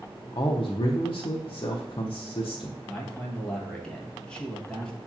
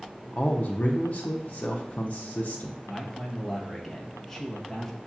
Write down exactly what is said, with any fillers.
All was rigorously self-consistent. I find the latter again. She looked at